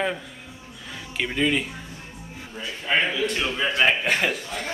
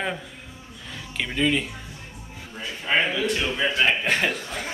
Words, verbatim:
Keep it duty. I had to go to a right back, guys.